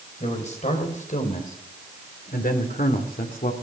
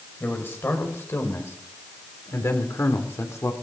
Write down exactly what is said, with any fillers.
There was a start of stillness, and then the colonel said slowly,